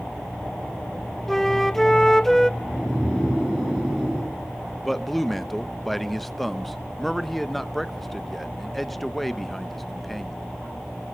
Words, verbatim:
But Blue Mantle, biting his thumbs, murmured he had not breakfasted yet and edged away behind his companion.